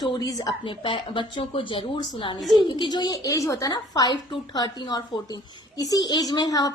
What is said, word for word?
stories अपने बच्चों को जरूर सुनानी चाहिए, क्योंकि जो ये एज होता है ना फाइव टू थर्टीन और फोर्टीन, इसी एज में हम